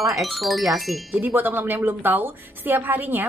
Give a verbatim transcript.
eksfoliasi. Jadi buat teman-teman yang belum tahu, setiap harinya